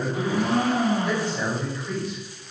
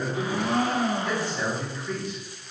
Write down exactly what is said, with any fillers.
Let the sound increase.